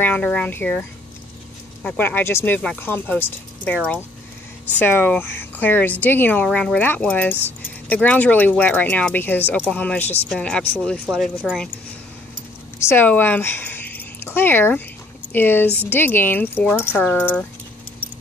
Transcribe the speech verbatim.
around around here, like when I just moved my compost barrel. So Claire is digging all around where that was. The ground's really wet right now because Oklahoma has just been absolutely flooded with rain. So um, Claire is digging for her